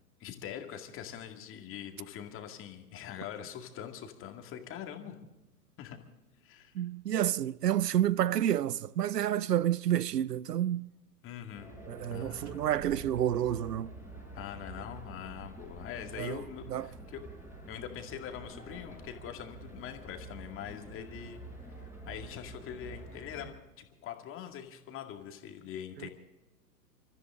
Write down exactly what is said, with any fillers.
histérico, assim, que a cena de, de- do filme tava assim, a galera surtando, surtando. Eu falei, caramba. E assim, é um filme para criança, mas é relativamente divertido. Então, Uhum. é, é, não fu- não é aquele filme horroroso, não. Ah, não é não? Ah, boa. É, esse daí eu, Não, dá. que eu, eu ainda pensei em levar meu sobrinho, porque ele gosta muito de Minecraft também, mas ele. Aí a gente achou que ele, ele era tipo quatro anos, a gente ficou na dúvida se ele ia entender.